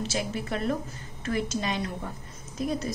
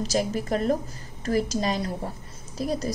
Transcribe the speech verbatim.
Check भी कर लो, to eighty nine होगा। ठीक है, तो